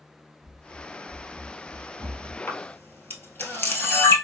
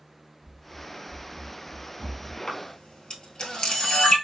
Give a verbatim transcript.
(no speech)